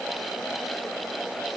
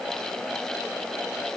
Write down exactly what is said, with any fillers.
(no speech)